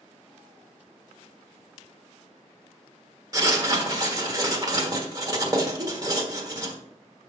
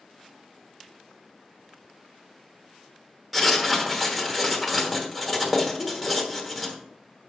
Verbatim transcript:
(no speech)